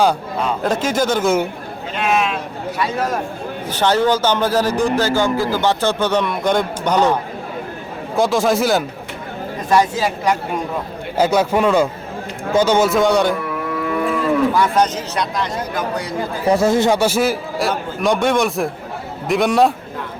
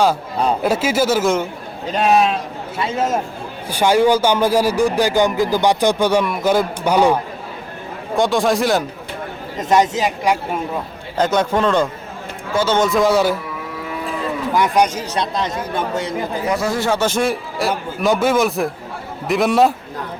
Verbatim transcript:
এটা কি জাতের গরু? শাহিওয়াল তো আমরা জানি দুধ দেয় কম, কিন্তু বাচ্চা উৎপাদন করে ভালো। কত চাইছিলেন? চাইছি এক লাখ পনেরো। এক লাখ পনেরো। কত বলছে বাজারে? পঁচাশি সাতাশি নব্বই। পঁচাশি সাতাশি নব্বই বলছে। দিবেন না?